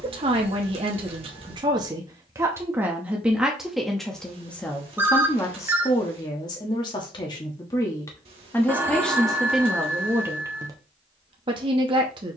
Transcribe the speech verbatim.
At the time when he entered into the controversy, Captain Graham had been actively interesting himself for something like a score of years in the resuscitation of the breed, and his patience had been well rewarded. But he neglected